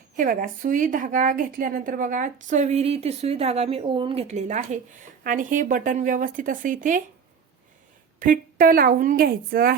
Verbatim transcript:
हे बघा सुई धागा घेतल्यानंतर बघा चविरी ते सुई धागा मी ओवून घेतलेला आहे आणि हे बटन व्यवस्थित असं इथे फिट्ट लावून घ्यायचं आहे.